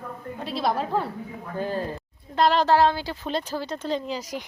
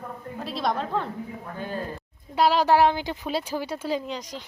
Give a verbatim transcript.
ওটা কি বাবার ফোন? দাঁড়াও দাঁড়াও আমি একটু ফুলের ছবিটা তুলে নিয়ে আসি।